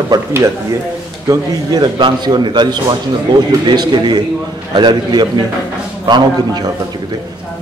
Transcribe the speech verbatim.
बढ़ती जाती है, क्योंकि ये रक्तदान सेवा नेताजी सुभाष चंद्र बोस जो देश के लिए आज़ादी के लिए अपने प्राणों की न्यौछावर कर चुके थे।